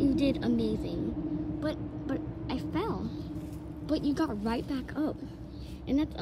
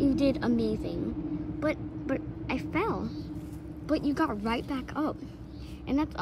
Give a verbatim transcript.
you did amazing. But, but I fell. But you got right back up. And that's